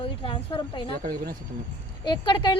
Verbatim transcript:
ఈ ట్రాన్స్ఫారం పైన ఎక్కడికైనా